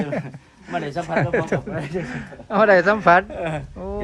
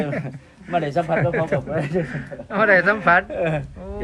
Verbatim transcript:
มาได้สัมผัสก็พอกับมาได้สัมผัส